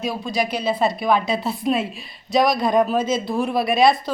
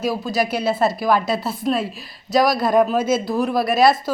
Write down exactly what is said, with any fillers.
देवपूजा केल्यासारखे वाटतच नाही. जेव्हा घरामध्ये धूर वगैरे असतो